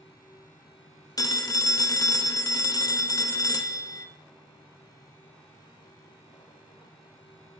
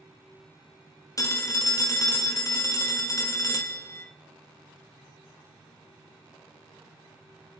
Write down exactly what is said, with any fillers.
(no speech)